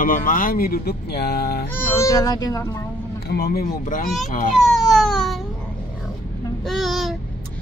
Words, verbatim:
Sama Mami duduknya. Ya udahlah, dia nggak mau. Kan Mami mau berangkat.